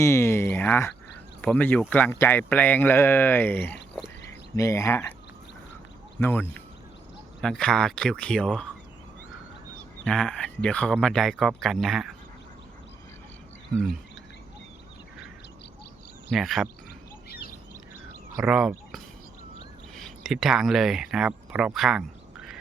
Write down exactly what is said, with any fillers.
นี่ฮะผมมาอยู่กลางใจแปลงเลยนี่ฮะนู่นหลังคาเขียวๆนะฮะเดี๋ยวเขาก็มาไดกอล์ฟกันนะฮะอืมเนี่ยครับรอบทิศทางเลยนะครับรอบข้าง